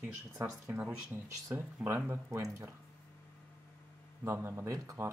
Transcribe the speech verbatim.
Швейцарские наручные часы бренда Wenger. Данная модель Quartz.